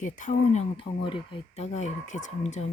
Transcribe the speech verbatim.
이렇게 타원형 덩어리가 있다가 이렇게 점점